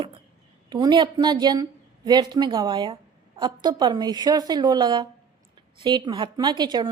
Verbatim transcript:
तूने अपना जन्म व्यर्थ में गंवाया, अब तो परमेश्वर से लो लगा। सेठ महात्मा के चरणों